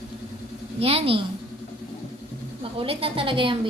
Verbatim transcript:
Yan eh. Makulit na talaga yung